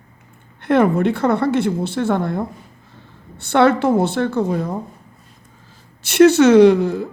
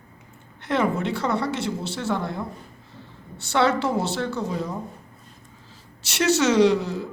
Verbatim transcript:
헤어 머리카락 한 개씩 못 세잖아요. 쌀도 못 셀 거고요. 치즈